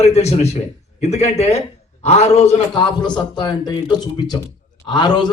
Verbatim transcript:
తెలిసిన విషయమే. ఎందుకంటే ఆ రోజున కాపుల సత్తా అంటే ఏంటో చూపించాం. ఆ రోజు